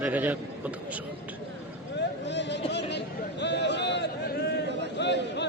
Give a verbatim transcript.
দেখা যাক প্রথম শট।